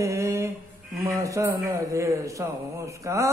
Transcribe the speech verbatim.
मसन रे संस्कार